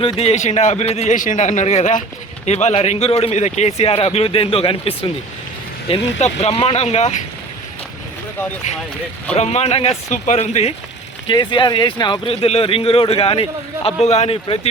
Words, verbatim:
అభివృద్ధి చేసిండా అభివృద్ధి చేసిండా అన్నారు కదా, ఇవాళ రింగ్ రోడ్డు మీద కేసీఆర్ అభివృద్ధి ఏందో కనిపిస్తుంది. ఎంత బ్రహ్మాండంగా బ్రహ్మాండంగా సూపర్ ఉంది. కేసీఆర్ చేసిన అభివృద్ధిలో రింగ్ రోడ్డు కానీ అబ్బు కానీ ప్రతి